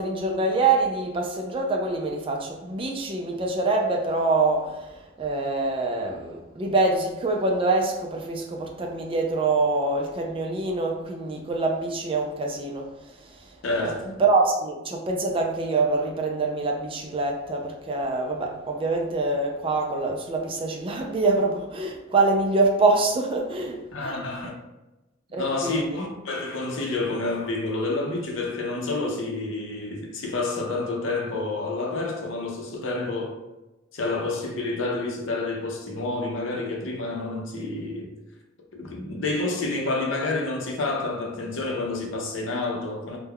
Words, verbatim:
giornalieri di passeggiata quelli me li faccio. Bici mi piacerebbe, però eh, ripeto, siccome quando esco preferisco portarmi dietro il cagnolino, quindi con la bici è un casino. Certo. Però sì, ci ho pensato anche io a riprendermi la bicicletta, perché vabbè, ovviamente qua con la- sulla pista ciclabile è proprio quale miglior posto. Ah, E no, sì, quindi comunque ti consiglio come hobby quello della bici perché non solo si, si passa tanto tempo all'aperto, ma allo stesso tempo si ha la possibilità di visitare dei posti nuovi, magari che prima non si... dei posti nei quali magari non si fa tanta attenzione quando si passa in auto.